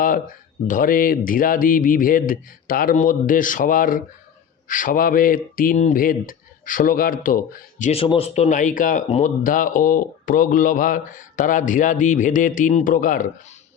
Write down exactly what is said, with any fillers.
ধরে ধীরাদি বিভেদ, তার মধ্যে সবার স্বভাবে তিন ভেদ। শ্লোকার্থ: যে সমস্ত নায়িকা মধ্যা ও প্রগলভা তারা ধীরাদি ভেদে তিন প্রকার।